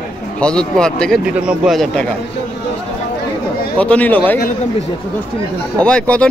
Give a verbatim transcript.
হযরতপুর হাট থেকে দুইটা নব্বই হাজার টাকা। কত নিল ভাই? ও ভাই কত